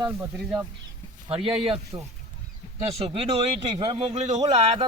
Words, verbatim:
ભત્રીજા ફરી આવી આજ તો શોભી ડોહી ટિફિન મોકલી તો હું લાયા હતા